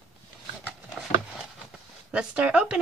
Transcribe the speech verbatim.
Let's start opening.